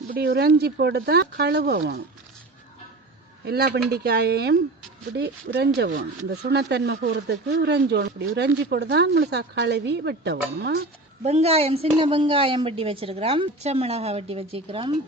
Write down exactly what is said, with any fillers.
இப்படி உறைஞ்சி போட்டு தான் கழுவணும். எல்லா வெண்டிக்காயையும் இப்படி உறைஞ்சவும், இந்த சுணத்தன்மை போகிறதுக்கு உறைஞ்சோணும். இப்படி உறைஞ்சி போட்டு தான் முழுசாக கழுவி வெட்டவும். வெங்காயம், சின்ன வெங்காயம் வெட்டி வச்சிருக்கிறோம். பச்சை மிளகாய் வெட்டி வச்சுக்கிறோம்.